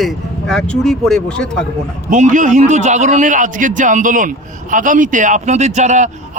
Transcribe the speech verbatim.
চুরি পরে বসে থাকবো না। বঙ্গীয় হিন্দু জাগরণের আজকের যে আন্দোলন, আগামীতে আপনাদের যারা